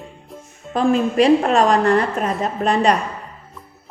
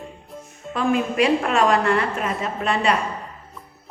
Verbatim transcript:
pemimpin perlawanan terhadap Belanda.